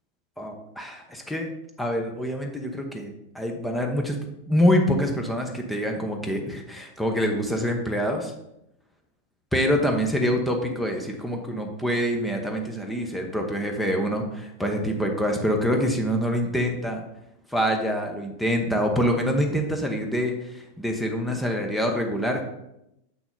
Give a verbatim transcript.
Oh, es que, a ver, obviamente yo creo que hay, van a haber muchas, muy pocas personas que te digan como que, como que les gusta ser empleados, pero también sería utópico decir como que uno puede inmediatamente salir y ser el propio jefe de uno para ese tipo de cosas, pero creo que si uno no lo intenta, falla, lo intenta, o por lo menos no intenta salir de, de ser un asalariado regular,